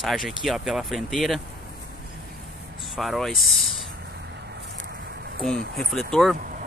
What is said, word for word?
Passagem aqui, ó, pela frenteira. Os faróis com refletor.